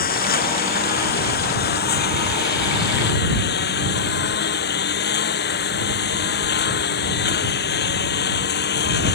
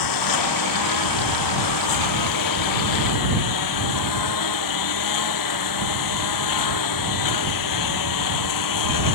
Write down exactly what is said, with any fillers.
(no speech)